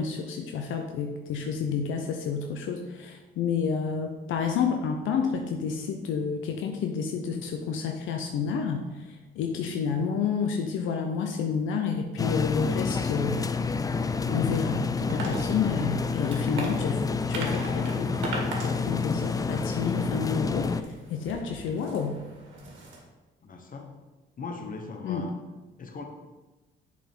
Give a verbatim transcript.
Bien sûr, si tu vas faire des, des choses illégales, ça c'est autre chose. Mais euh, par exemple, un peintre qui décide de, quelqu'un qui décide de se consacrer à son art et qui finalement se dit voilà, moi c'est mon art et puis euh, le reste, euh, on verra. La personne, euh, finalement, tu fais, tu fais, et tu es là, tu fais waouh. Ah ça, moi je voulais savoir, mm. est-ce qu'on